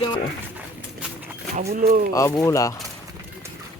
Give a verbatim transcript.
Abola.